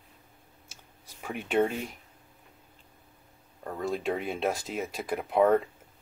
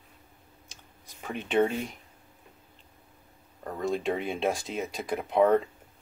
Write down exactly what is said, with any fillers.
It's pretty dirty, or really dirty and dusty. I took it apart